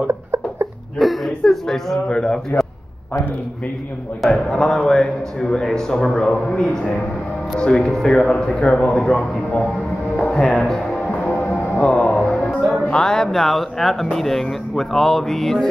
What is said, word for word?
Your face His is face is blurred up. Yeah. I mean, maybe I'm like... Right, I'm on my way to a Sober Bro meeting so we can figure out how to take care of all the drunk people. And... oh... I am now at a meeting with all of the